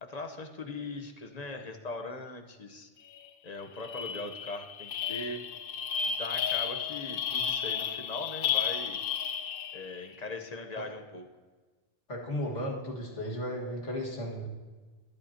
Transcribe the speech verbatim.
Atrações turísticas, né? Restaurantes, é, o próprio aluguel do carro que tem que ter. Então acaba que tudo isso aí no final, né, vai é, encarecendo a viagem um pouco. Vai acumulando tudo isso daí, vai vai encarecendo.